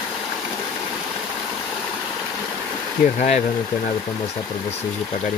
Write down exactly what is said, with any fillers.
Que raiva não ter nada para mostrar para vocês de pegarem